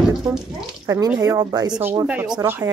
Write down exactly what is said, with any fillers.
لكم، فمين هيقعد بقى يصور؟ فبصراحه يعني